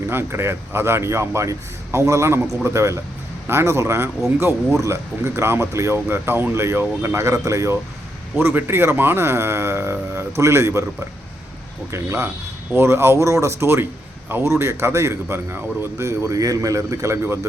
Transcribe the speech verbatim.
கிடையாது. அதானியோ அம்பானியோ அவங்களெல்லாம் நம்ம கூப்பிட தேவையில்லை. நான் என்ன சொல்கிறேன், உங்கள் ஊரில், உங்கள் கிராமத்துலேயோ, உங்கள் டவுன்லேயோ, உங்கள் நகரத்துலேயோ ஒரு வெற்றிகரமான தொழிலதிபர் இருப்பார். ஓகேங்களா? ஒரு அவரோட ஸ்டோரி, அவருடைய கதை இருக்குது பாருங்கள். அவர் வந்து ஒரு ஏழ்மையிலேருந்து கிளம்பி வந்து